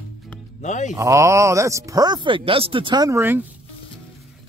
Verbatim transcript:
Nice. Oh, that's perfect. That's the ten ring.